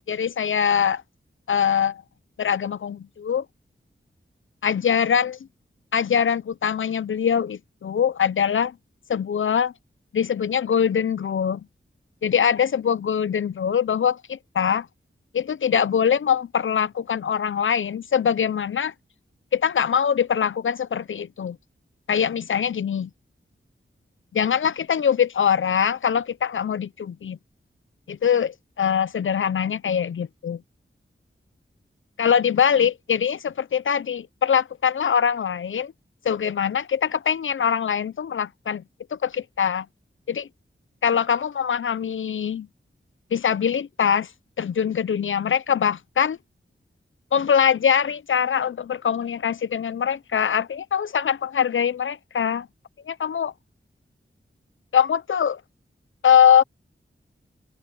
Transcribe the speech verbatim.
Jadi saya uh, beragama Konghucu. Ajaran ajaran utamanya beliau itu adalah sebuah disebutnya golden rule. Jadi ada sebuah golden rule bahwa kita itu tidak boleh memperlakukan orang lain sebagaimana kita nggak mau diperlakukan seperti itu. Kayak misalnya gini, janganlah kita nyubit orang kalau kita nggak mau dicubit. Itu uh, sederhananya kayak gitu. Kalau dibalik, jadinya seperti tadi, perlakukanlah orang lain sebagaimana kita kepengen orang lain tuh melakukan itu ke kita. Jadi kalau kamu memahami disabilitas, terjun ke dunia mereka, bahkan mempelajari cara untuk berkomunikasi dengan mereka, artinya kamu sangat menghargai mereka. Artinya kamu kamu tuh uh,